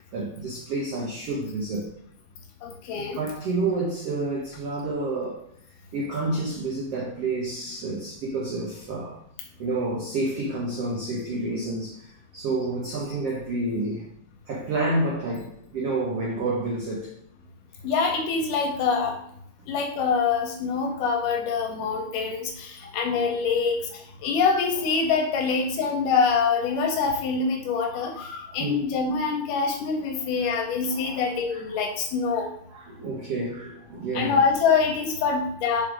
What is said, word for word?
that this place I should visit. Okay. But you know, it's uh, it's rather you can't just visit that place. It's because of uh, you know safety concerns, safety reasons. So it's something that we I plan, but I you know when God wills it. Yeah, it is like uh, like uh, snow covered uh, mountains and uh, lakes. Here we see that the lakes and uh, rivers are filled with water. In Mm. Jammu and Kashmir, we see, uh, we see that in like snow, Okay. and Yeah. also it is for the